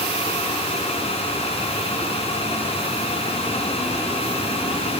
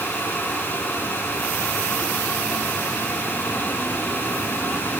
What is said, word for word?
(no speech)